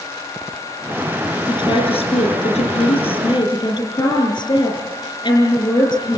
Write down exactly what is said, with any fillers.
He tried to speak, but to Katy's dismay began to cry instead, and when the words came